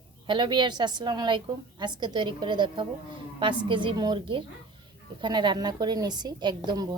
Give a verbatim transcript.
Hello viewers, আসসালামু আলাইকুম। আজকে তৈরি করে দেখাবো পাঁচ কেজি মুরগির। এখানে রান্না করে নিছি একদম